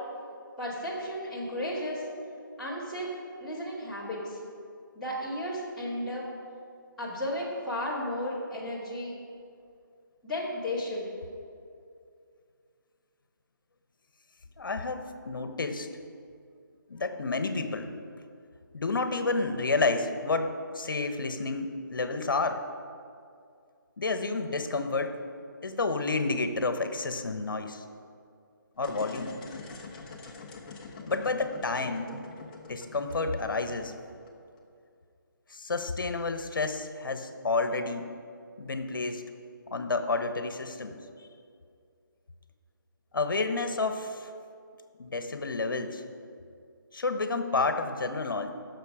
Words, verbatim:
Perception encourages unsafe listening habits. The ears end up absorbing far more energy than they should. I have noticed that many people do not even realize what safe listening levels are. They assume discomfort is the only indicator of excessive noise or volume. But by the time discomfort arises, sustainable stress has already been placed on the auditory systems. Awareness of decibel levels should become part of general knowledge.